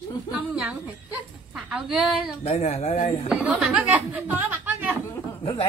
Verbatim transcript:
Không nhận thì xạo ghê luôn. Đây nè, đây đây nè. Con mặt nó kìa, con cái mặt nó kìa.